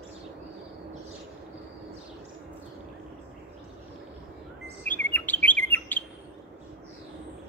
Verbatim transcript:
(no speech)